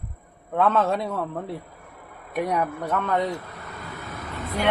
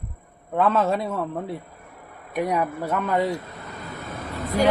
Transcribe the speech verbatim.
रामा घने मंडी गाम